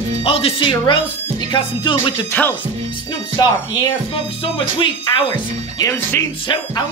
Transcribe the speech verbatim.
Oh, to see a roast? You got some do it with the toast. Snoop Dogg, yeah, smoking so much weed, hours. You ever seen so